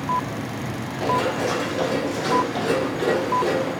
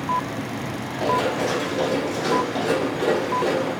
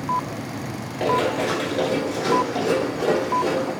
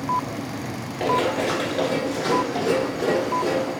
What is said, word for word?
(no speech)